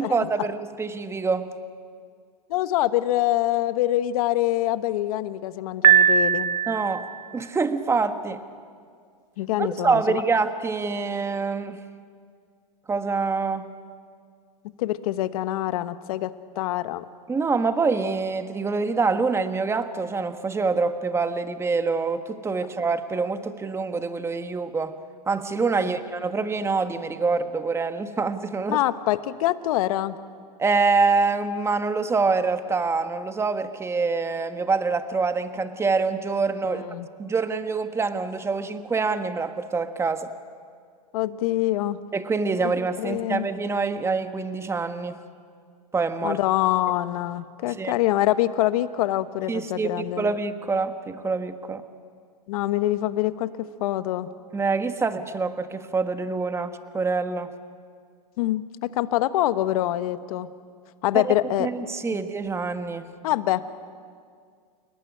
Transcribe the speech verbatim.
cosa per lo specifico? Non lo so, per, per evitare... Vabbè, che i cani mica si mangiano i peli. No, infatti. I cani non sono... so per i gatti ehm, cosa... A te perché sei canara, non sei gattara. No, ma poi ti dico la verità, Luna, il mio gatto, cioè non faceva troppe palle di pelo, tutto che c'aveva il pelo molto più lungo di quello di Yuko. Anzi, Luna gli venivano proprio i nodi, mi ricordo, porella. se non lo so. Ah, poi che gatto era? Eh, ma non lo so in realtà, non lo so perché mio padre l'ha trovata in cantiere un giorno, il Mm. giorno del mio compleanno quando avevo cinque anni e me l'ha portata a casa. Oddio, E quindi siamo che rimasti insieme carino. fino ai, ai quindici anni. Poi è morto. Madonna, che Sì, carina, ma era piccola piccola oppure sì, era già sì, piccola grande? piccola, piccola piccola. No, mi devi far vedere qualche foto. Eh, chissà se ce l'ho qualche foto di Luna, porella. Mm, È campata poco però, hai detto. Vabbè, per... Eh, eh, sì, dieci anni. vabbè,